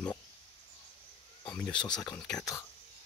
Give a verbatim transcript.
En mille neuf cent cinquante-quatre,